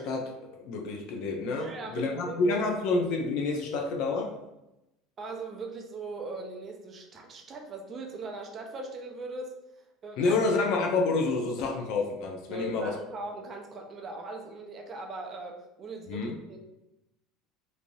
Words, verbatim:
Stadt wirklich gelebt, ne? Ja, Wie lange hast wie lange hast du sonst in in die nächste Stadt gedauert? also wirklich so äh, die nächste Stadt, Stadt, was du jetzt unter einer Stadt verstehen würdest. Ähm, Ne, oder sag mal einfach, wo du so so Sachen kaufen kannst, wenn Wo ihr du mal was Sachen kaufen kannst, konnten wir da auch alles um die Ecke, aber äh, wo du jetzt wirklich Mhm.